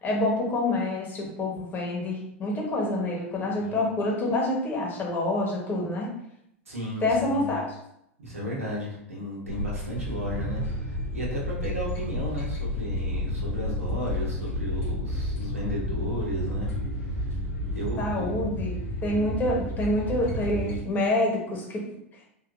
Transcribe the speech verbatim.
É bom para o comércio, o povo vende muita coisa nele, quando a gente procura, tudo a gente acha, loja, tudo, né. Tem Sim, essa sim. vantagem. Isso é verdade. Tem, tem bastante loja, né? E até para pegar opinião, né? Sobre, sobre as lojas, sobre os, os vendedores, né? Eu, Saúde, tem muita tem muito tem médicos que